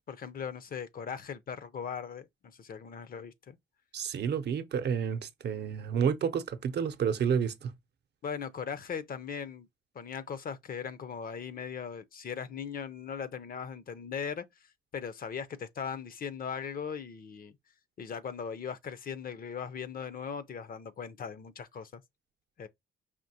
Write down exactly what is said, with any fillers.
Por ejemplo, no sé, Coraje, el perro cobarde. No sé si alguna vez lo viste. Sí lo vi, pe- este, muy pocos capítulos, pero sí lo he visto. Bueno, Coraje también ponía cosas que eran como ahí medio, si eras niño no la terminabas de entender, pero sabías que te estaban diciendo algo y, y ya cuando ibas creciendo y lo ibas viendo de nuevo te ibas dando cuenta de muchas cosas. Eh,